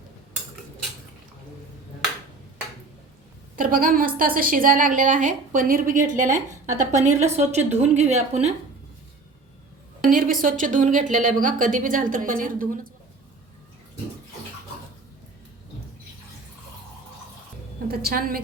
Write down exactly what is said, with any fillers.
तर बघा मस्त असं शिजायला लागलेलं आहे. पनीर बी घेतलेलं आहे. आता पनीरला स्वच्छ धुवून घेऊया आपण. पनीर बी स्वच्छ धुवून घेतलेलं आहे बघा. कधी बी झालं तर पनीर धुवूनच. आता छान मिक्स